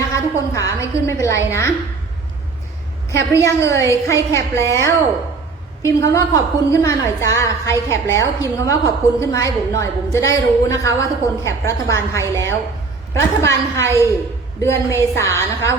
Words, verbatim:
นะคะทุกคนขาไม่ขึ้นไม่เป็นไรนะแคปหรือยังเอ่ยใครแคปแล้วพิมพ์คำว่าขอบคุณขึ้นมาหน่อยจ้าใครแคปแล้วพิมพ์คำว่าขอบคุณขึ้นมาให้บุ๋มหน่อยบุ๋มจะได้รู้นะคะว่าทุกคนแคปรัฐบาลไทยแล้วรัฐบาลไทยเดือนเมษานะคะ